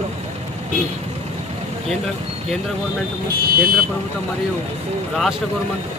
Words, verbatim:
కేంద్ర కేంద్ర గవర్నమెంట్ కేంద్ర ప్రభుత్వం మరియు రాష్ట్ర గవర్నమెంట్